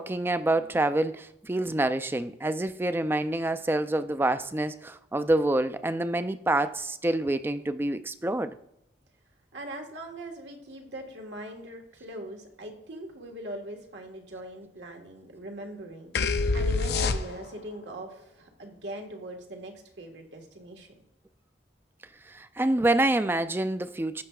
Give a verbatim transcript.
Talking about travel feels nourishing, as if we're reminding ourselves of the vastness of the world and the many paths still waiting to be explored. And as long as we keep that reminder close, I think we will always find a joy in planning, remembering, and eventually, you know, setting off again towards the next favorite destination. And when I imagine the future,